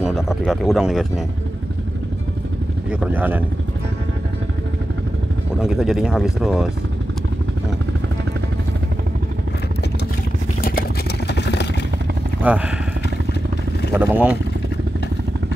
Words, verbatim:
Udah kaki-kaki udang nih guys nih. Ini kerjaannya nih. Udang kita jadinya habis terus. Hmm. Ah, gak ada bengong.